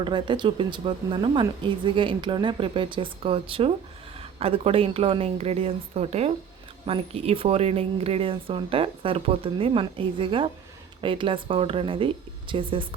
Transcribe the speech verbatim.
Powder అయితే చూపించబోతున్నాను. మనం ఈజీగా ఇంట్లోనే ప్రిపేర్ చేసుకోవచ్చు, అది కూడా ఇంట్లో ఉన్న ఇంగ్రీడియంట్స్ తోటే. మనకి ఈ ఫోర్ ఇంగ్రీడియంట్స్ ఉంటే సరిపోతుంది. మనం ఈజీగా వెయిట్ లాస్ పౌడర్ అనేది చేసేసుకో